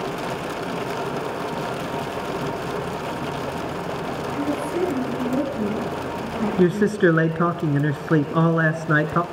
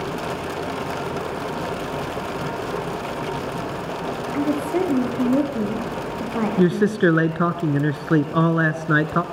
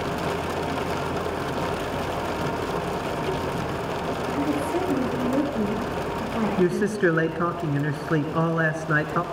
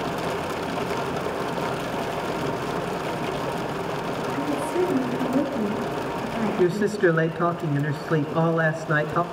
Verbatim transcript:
Your sister lay talking in her sleep all last night.